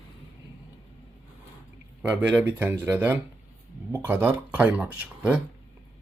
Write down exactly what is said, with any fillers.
Ve böyle bir tencereden bu kadar kaymak çıktı.